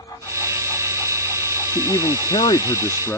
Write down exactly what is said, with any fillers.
He even carried her distress